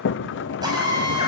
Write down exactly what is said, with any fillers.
(no speech)